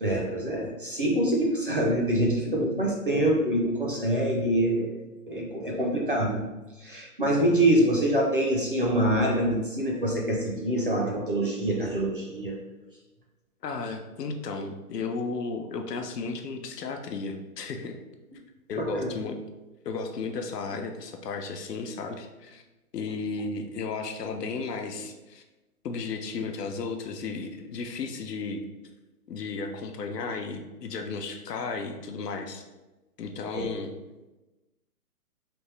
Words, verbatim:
Pedras, é. Se conseguir passar, né, tem gente que fica muito mais tempo e não consegue, é é co é complicado. Mas me diz, você já tem, assim, uma área da medicina que você quer seguir, sei lá, dermatologia, cardiologia? Ah, então, eu eu penso muito em psiquiatria. Eu gosto Bacana. muito eu gosto muito dessa área, dessa parte, assim, sabe. E eu acho que ela é bem mais objetiva que as outras e difícil de de acompanhar e e diagnosticar e tudo mais. É. Então